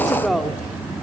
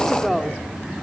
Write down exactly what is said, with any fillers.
to go.